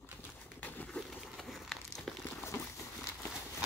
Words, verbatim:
(no speech)